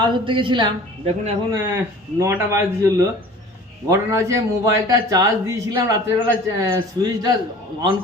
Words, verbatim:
মাছ ধরতে গেছিলাম, দেখুন এখন নটা বাজতে চললো। ঘটনা হচ্ছে মোবাইলটা চার্জ দিয়েছিলাম রাত্রেবেলা, সুইচটা অন